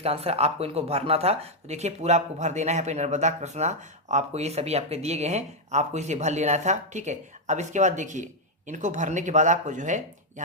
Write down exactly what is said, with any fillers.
इसका आंसर आपको इनको भरना था। तो देखिए पूरा आपको भर देना है। यहाँ पे नर्मदा कृष्णा आपको ये सभी आपके दिए गए हैं, आपको इसे भर लेना था। ठीक है, अब इसके बाद देखिए इनको भरने के बाद आपको जो है